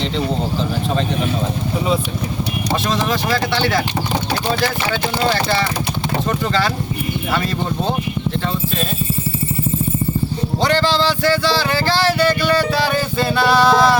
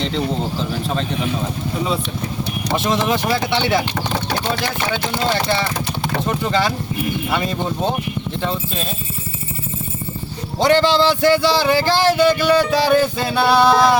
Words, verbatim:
এটা উপভোগ করবেন। সবাইকে ধন্যবাদ। ধন্যবাদ স্যার, অসংখ্য ধন্যবাদ। সবাইকে তালি দেন। এই পর্যায়ে স্যারের জন্য একটা ছোট্ট গান আমি বলবো, যেটা হচ্ছে ওরে বাবা সে যা রে গায়ে দেখলে তারে সেনা